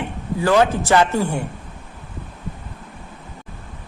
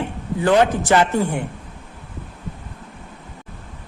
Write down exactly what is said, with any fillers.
लौट जाती हैं।